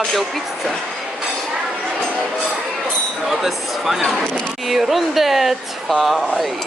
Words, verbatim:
Wziął pizzę. No to jest wspaniałe. I rundę trwaj.